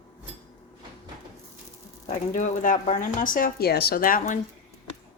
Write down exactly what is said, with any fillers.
If I can do it without burning myself, yeah. So that one